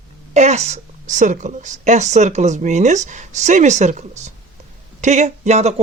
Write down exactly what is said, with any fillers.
S circles, S circles means semi circles. ठीक है, यहाँ तक